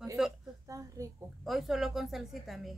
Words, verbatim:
Con Esto está rico. Hoy solo con salsita, amiga.